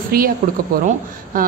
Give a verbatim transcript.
ஃப்ரீயாக கொடுக்க போகிறோம்.